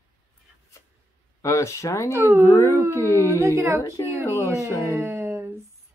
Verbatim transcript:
A shiny Ooh, Grookey. Look at how look cute at he is. Shiny.